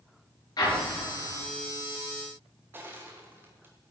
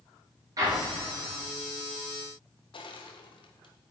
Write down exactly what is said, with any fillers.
(no speech)